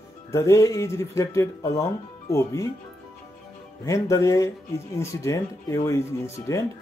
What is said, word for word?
The ray is reflected along O B. When the ray is incident, A O is incident,